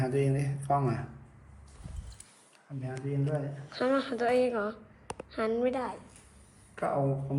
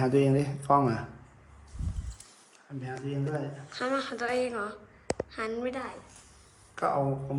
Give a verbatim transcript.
หาตัวเองดิฟ้องอ่ะหันไปหาตัวเองด้วยหันมาหาตัวเองเหรอหันไม่ได้ก็เอา